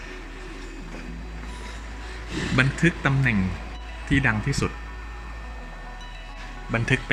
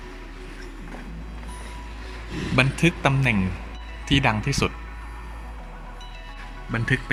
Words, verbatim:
บันทึกตำแหน่งที่ดังที่สุดบันทึก